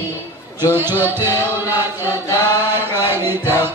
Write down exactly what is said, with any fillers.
Cucu teh ulah cedak ka